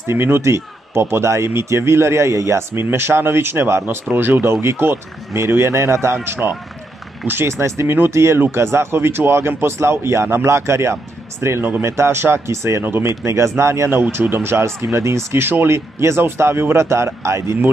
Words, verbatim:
Minuti. Po podaji Mitje Vilerja je Jasmin Mešanović nevarno sprožil dolgi kot. Meril je nenatančno. V šestnajsti minuti je Luka Zahović v ogenj poslal Jana Mlakarja. Strel nogometaša, ki se je nogometnega znanja naučil v domžalski mladinski šoli, je zaustavil vratar Ajdin Mulić.